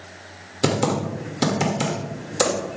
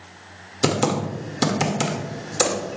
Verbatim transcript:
(no speech)